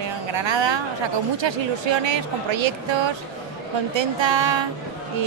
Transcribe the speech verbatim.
En Granada, o sea, con muchas ilusiones, con proyectos, contenta.